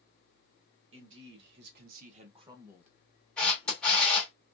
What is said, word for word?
Indeed, his conceit had crumbled.